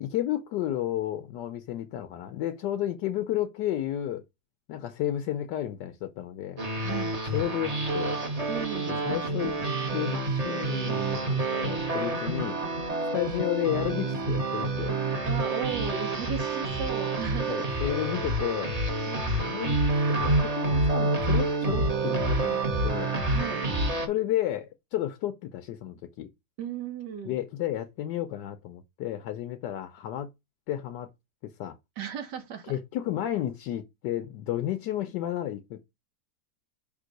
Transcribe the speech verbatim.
池袋のお店に行ったのかな。で、ちょうど池袋経由、なんか西武線で帰るみたいな人だったので、ちょうどよくて、最初行って、別に、スタジオでやるべきってやってなくて、あ、おー、激しそう。それで見てて、ちょろちょろって言われたので、それで、ちょっと太ってたし、その時。うん。で、じゃあやってみようかなと思って始めたら、ハマってハマってさ、結局毎日行って、土日も暇なら行くっ